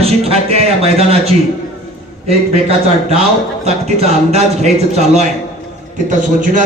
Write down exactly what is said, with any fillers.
अशी ख्याती आहे या मैदानाची. एकमेकाचा डाव ताकदीचा अंदाज घ्यायचं चालू आहे. तिथं सूचना